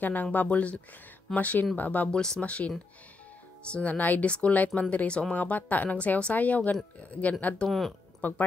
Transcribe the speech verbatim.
kanang bubble machine ba, bubbles machine. So na na disco light man diri, so ang mga bata nagsayaw-sayaw gan gan adtong pag